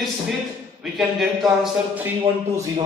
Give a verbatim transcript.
This bit we can get the answer three one two zero.